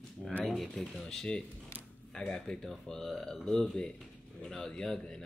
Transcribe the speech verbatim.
I didn't get picked on shit. I got picked on for a, a little bit when I was younger. And